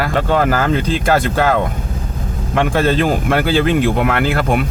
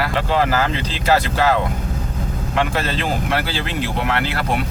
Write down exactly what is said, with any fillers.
แล้วก็น้ำอยู่ที่เก้าสิบเก้ามันก็จะยุ่งมันก็จะวิ่งอยู่ประมาณนี้ครับผม